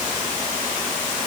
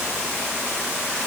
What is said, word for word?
(no speech)